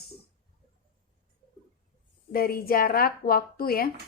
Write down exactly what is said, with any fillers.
dari jarak waktu ya.